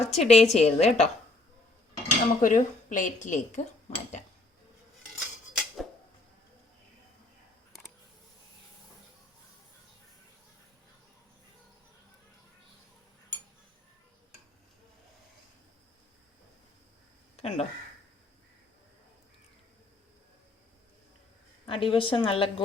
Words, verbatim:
കുറച്ച് ഡേ ചെയ്യരുത് കേട്ടോ. നമുക്കൊരു പ്ലേറ്റിലേക്ക് മാറ്റാം. കണ്ടോ, അടിവശം നല്ല